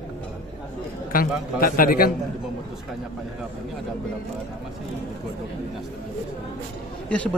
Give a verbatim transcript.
Kang, Bang, tadi kan memutuskannya Pak Ilham ini ada beberapa nama sih digodok di Nasdem. Ya sebenarnya